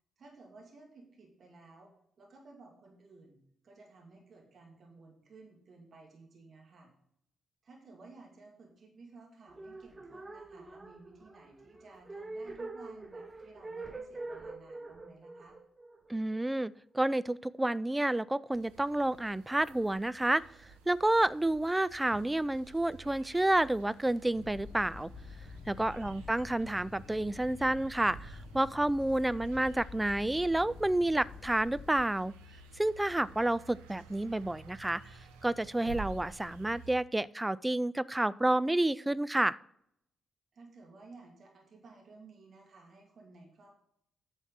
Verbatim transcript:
ถ้าเกิดว่าเชื่อผิดๆไปแล้วแล้วก็ไปบอกคนอื่นก็จะทำให้เกิดการกังวลขึ้นเกินไปจริงๆอะค่ะถ้าเกิดว่าอยากจะฝึกคิดวิเคราะห์ข่าวให้เก่งขึ้นนะคะมีวิธีไหนที่จะทำได้ทุกวันแบบที่เราไม่ต้องเสียเวลานานบ้างไหมล่ะคะอืมก็ในทุกๆวันเนี่ยเราก็ควรจะต้องลองอ่านพาดหัวนะคะแล้วก็ดูว่าข่าวเนี่ยมันชวนชวนเชื่อหรือว่าเกินจริงไปหรือเปล่าแล้วก็ลองตั้งคำถามกับตัวเองสั้นๆค่ะว่าข้อมูลน่ะมันมาจากไหนแล้วมันมีหลักฐานหรือเปล่าซึ่งถ้าหากว่าเราฝึกแบบนี้บ่อยๆนะคะก็จะช่วยให้เราอะสามารถแยกแยะข่าวจริงกับข่าวปลอมได้ดีขึ้นค่ะ ถ้าเกิดว่าอยากจะอธิบายเรื่องนี้นะคะให้คนในครอบ